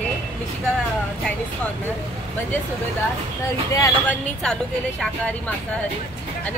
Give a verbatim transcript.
Nishika Chinese corner म्हणजे सुभेदार. तर इथे या लोकांनी चालू केले शाकाहारी मांसाहारी आणि